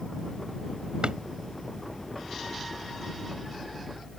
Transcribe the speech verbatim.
(no speech)